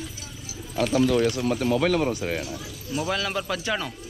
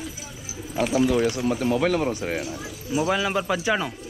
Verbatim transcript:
ತಮ್ಮದು ಹೆಸರು ಮತ್ತು ಮೊಬೈಲ್ ನಂಬರ್ ಸರಿ ಮೊಬೈಲ್ ನಂಬರ್ ಪಂಚಾಣು